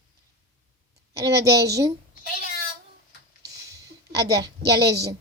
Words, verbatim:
Merhaba Ejin. Selam. Hadi gel Ejin.